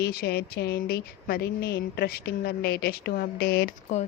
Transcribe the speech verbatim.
Share చేయండి. మరిన్ని interesting and latest updates